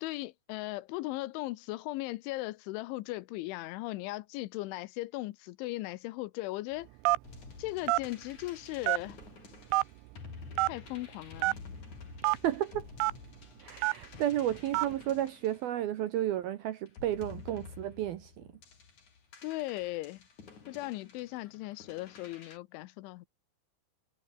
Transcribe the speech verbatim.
对，呃，不同的动词后面接的词的后缀不一样，然后你要记住哪些动词对应哪些后缀。我觉得这个简直就是太疯狂了。但是我听他们说，在学芬兰语的时候，就有人开始背这种动词的变形。对，不知道你对象之前学的时候有没有感受到